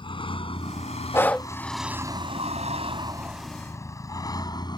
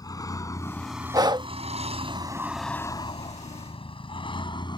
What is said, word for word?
(no speech)